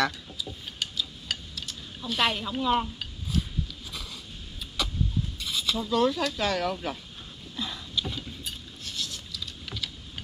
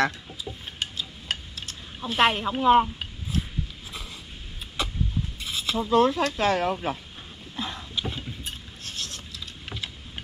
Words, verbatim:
Không cay thì không ngon. Sao tôi thấy cay đâu rồi.